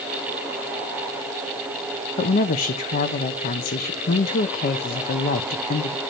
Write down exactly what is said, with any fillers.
But whenever she travelled, I fancy, she clung to her cage as if her life depended upon it.